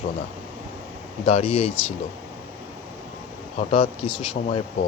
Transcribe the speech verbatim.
না, দাঁড়িয়েই ছিল। হঠাৎ কিছু সময় পর